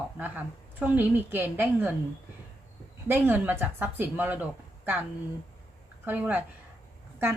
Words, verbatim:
นะคะช่วงนี้มีเกณฑ์ได้เงินได้เงินมาจากทรัพย์สินมรดกการเขาเรียกว่าอะไรการ